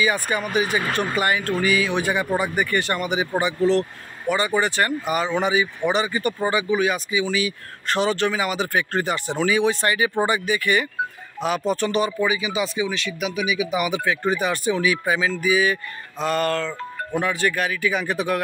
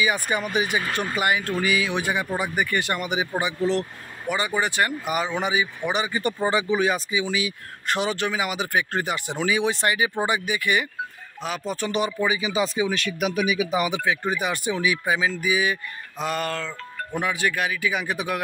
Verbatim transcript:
আজকে আমাদের এই যে একজন ক্লায়েন্ট উনি ওই জায়গায় প্রোডাক্ট দেখে এসে আমাদের এই প্রোডাক্টগুলো অর্ডার করেছেন আর ওনার এই অর্ডারকৃত প্রোডাক্টগুলোই আজকে উনি সরজমিনে আমাদের ফ্যাক্টরিতে আসছেন। উনি ওই সাইডে প্রোডাক্ট দেখে পছন্দ হওয়ার পরে কিন্তু আজকে উনি সিদ্ধান্ত নিয়ে কিন্তু আমাদের ফ্যাক্টরিতে আসছে। উনি পেমেন্ট দিয়ে ওনার যে গাড়িটি কাঙ্ক্ষিত